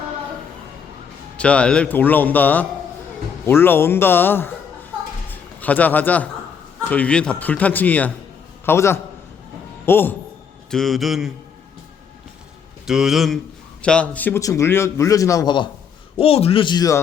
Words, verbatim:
자, 엘리베이터 올라온다. 올라온다. 가자 가자. 저기 위엔 다 불탄층이야. 가보자. 오! 두둔 두둔. 자, 십오 층 눌려, 눌려지나 한번 봐봐. 오, 눌려지지 않아.